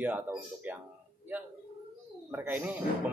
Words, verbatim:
ya atau untuk yang ya mereka ini